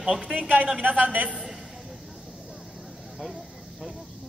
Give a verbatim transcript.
北天会の皆さんです。はいはい